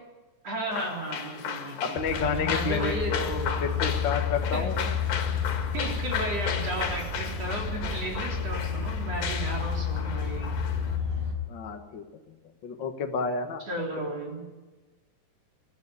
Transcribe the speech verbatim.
अपने गाने के प्लेलिस्ट फिर से स्टार्ट करता हूँ। बिल्कुल भाई, आप जाओ प्रैक्टिस करो, फिर प्लेलिस्ट और सुनो, मैं भी जा रहा हूँ सोने भाई। हाँ ठीक है ठीक है, फिर ओके बाय है ना। चलो भाई।